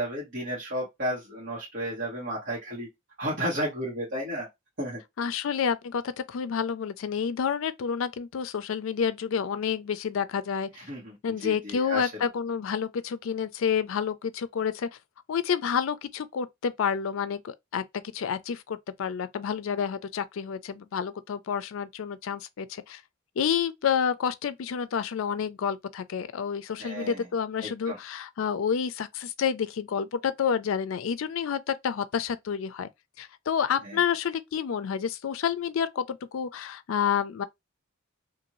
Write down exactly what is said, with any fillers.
যাবে, দিনের সব কাজ নষ্ট হয়ে যাবে, মাথায় খালি হতাশা ঘুরবে, তাই না? আসলে আপনি কথাটা খুবই ভালো বলেছেন। এই ধরনের তুলনা কিন্তু সোশ্যাল মিডিয়ার যুগে অনেক বেশি দেখা যায়। জি, যে জি, কেউ একটা আসলেই। কোনো ভালো কিছু কিনেছে, ভালো কিছু করেছে। ওই যে ভালো কিছু করতে পারল মানে ক একটা কিছু অ্যাচিভ করতে পারল। একটা ভালো জায়গায় হয়তো চাকরি হয়েছে বা ভালো কোথাও পড়াশোনার জন্য চান্স পেয়েছে। এই আ কষ্টের পিছনে তো আসলে অনেক গল্প থাকে। ওই সোশ্যাল হ্যাঁ, মিডিয়াতে তো আমরা শুধু একদম। আ ওই সাকসেসটাই দেখি। গল্পটা তো আর জানি না। এজন্যই হয়তো একটা হতাশা তৈরি হয়। তো হ্যাঁ। আপনার আসলে কি মনে হয় যে সোশ্যাল মিডিয়ার কতটুকু আ মা